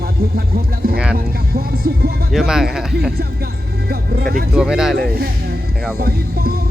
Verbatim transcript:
งานเยอะมากฮะกระดิกตัวไม่ได้เลยนะครับผม